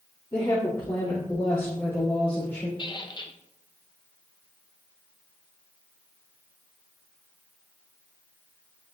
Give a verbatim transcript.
They have the planet blessed by the laws of change.